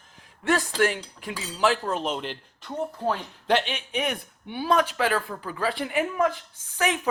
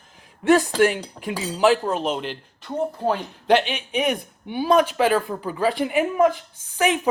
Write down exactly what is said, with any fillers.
This thing can be micro-loaded to a point that it is much better for progression and much safer